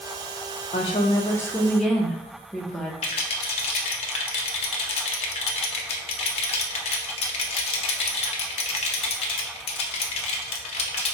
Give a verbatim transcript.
I shall never swim again, replied.